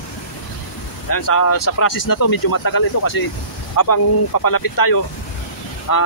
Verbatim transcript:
Yan, sa, sa process na to medyo matagal ito kasi habang papalapit tayo